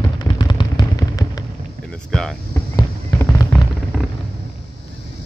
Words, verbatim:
in the sky.